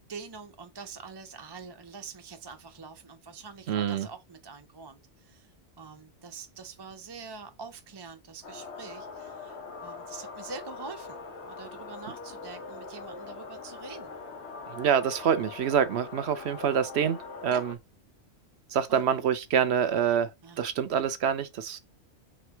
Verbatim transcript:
Dehnung und das alles, ah, lass mich jetzt einfach laufen. Und wahrscheinlich war das Mhm. auch mit ein Grund. Ähm, das, das war sehr aufklärend, das Gespräch. Ähm, das hat mir sehr geholfen, mal darüber nachzudenken, mit jemandem darüber zu reden. Ja, das freut mich. Wie gesagt, mach mach auf jeden Fall das Dehnen. Ja, Ähm, sag deinem und Mann ruhig gerne, äh, ja, das stimmt alles gar nicht. Das